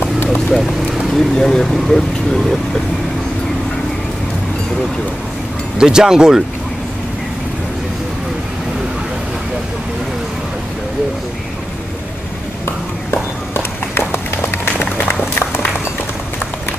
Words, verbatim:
Asta, eu e cu tot The Jungle.